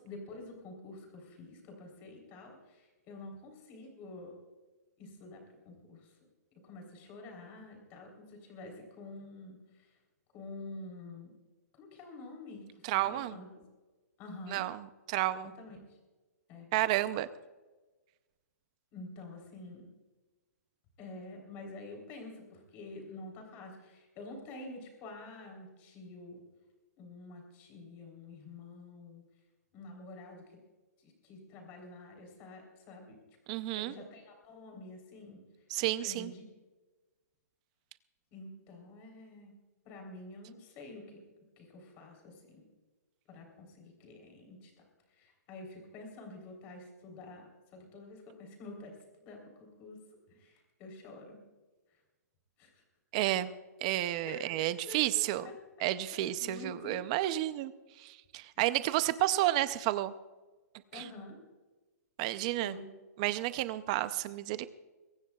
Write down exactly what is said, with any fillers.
depois do concurso que eu fiz, que eu passei e tal, eu não consigo estudar para concurso. Eu começo a chorar e tal, como se eu tivesse com... com... Como que é o nome? Trauma? Uhum. Não, trauma. Exatamente. É. Caramba! Então, assim... É, mas aí eu penso, porque não tá fácil. Eu não tenho, tipo, ah, um tio, uma tia, um irmão, um namorado que, que trabalha na área, sabe? Tipo, uhum. já tem nome, assim. Sim, sim. Gente... Então, é... Pra mim, eu não sei o que, o que, que eu faço, assim, pra conseguir cliente e tal. Aí eu fico pensando em voltar a estudar, só que toda vez que eu penso em voltar a estudar para o concurso, eu choro. É, é, é difícil, é difícil, viu? Eu imagino. Ainda que você passou, né? Você falou. Uhum. Imagina, imagina quem não passa, misericórdia.